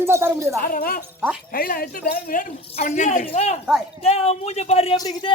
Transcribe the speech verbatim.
தர முடியாது. கையில எடுத்து மூஞ்ச பாரு எப்படி